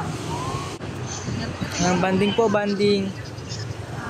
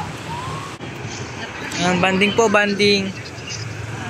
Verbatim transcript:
Banding po, banding.